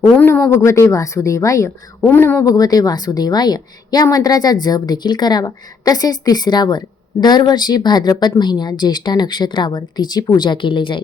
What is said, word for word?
ओम नमो भगवते वासुदेवाय, ओम नमो भगवते वासुदेवाय या मंत्राचा जप देखील करावा. तसेच तिसऱ्यावर दरवर्षी भाद्रपद महिन्यात ज्येष्ठा नक्षत्रावर तिची पूजा केली जाईल.